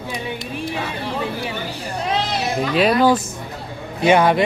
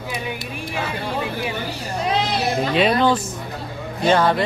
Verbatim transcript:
De alegría y de llenos. De llenos. Y a ver.